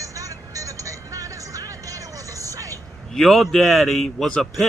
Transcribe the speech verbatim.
Your daddy was a pimp.